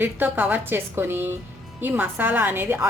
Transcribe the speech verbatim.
వీటితో కవర్ చేసుకొని ఈ మసాలా అనేది